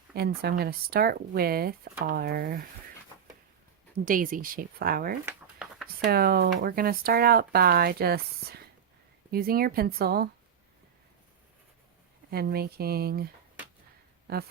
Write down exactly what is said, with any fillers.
And so I'm going to start with our daisy shaped flower. So we're going to start out by just using your pencil and making a